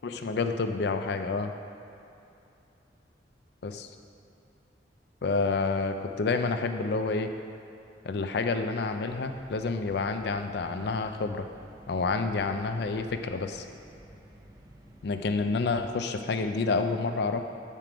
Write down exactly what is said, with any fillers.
خش مجال طبي او حاجه اه بس فكنت دايما احب اللي هو ايه، الحاجه اللي انا اعملها لازم يبقى عندي عند عنها خبره، او عندي عنها ايه فكره بس. لكن ان انا اخش في حاجه جديده اول مره اعرفها